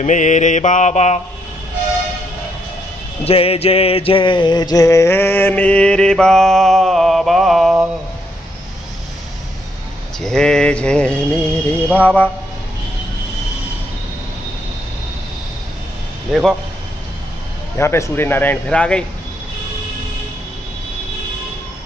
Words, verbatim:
मेरे बाबा, जय जय जय जय मेरे बाबा, जय जय मेरे बाबा। देखो यहाँ पे सूर्य नारायण फिर आ गई।